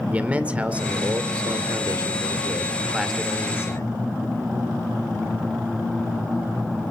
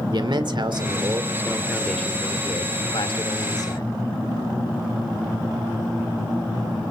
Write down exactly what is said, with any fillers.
The immense house on the old stone foundation was of wood, plastered on the inside.